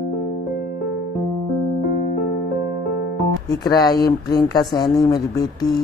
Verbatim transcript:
इकरा, प्रियंका, सैनी मेरी बेटी।